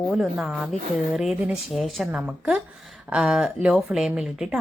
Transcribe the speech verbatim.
പോലൊന്ന് ആവി കയറിയതിന് ശേഷം നമുക്ക് ലോ ഫ്ലെയിമിലിട്ടിട്ട്